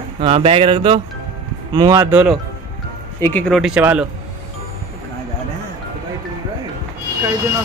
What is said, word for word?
हाँ बैग रख दो, मुंह हाथ धो लो, एक एक रोटी चबा लो। कहाँ जा रहे हैं?